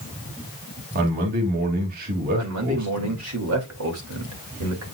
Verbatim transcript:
On Monday morning, she left On Monday Ostend. morning, she left Ostend in the